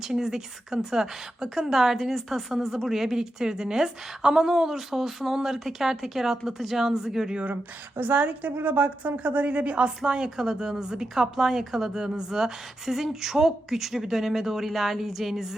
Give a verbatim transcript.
İçinizdeki sıkıntı. Bakın derdiniz, tasanızı buraya biriktirdiniz. Ama ne olursa olsun onları teker teker atlatacağınızı görüyorum. Özellikle burada baktığım kadarıyla bir aslan yakaladığınızı, bir kaplan yakaladığınızı, sizin çok güçlü bir döneme doğru ilerleyeceğinizi